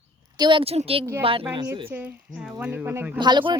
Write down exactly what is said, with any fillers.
কেউ একজন কেক বানিয়েছে, অনেক অনেক ভালো করে